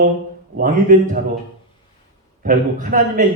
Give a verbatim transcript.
왕이 된 자로 결국 하나님의